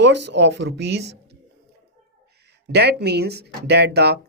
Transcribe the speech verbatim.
crores of rupees. That means that the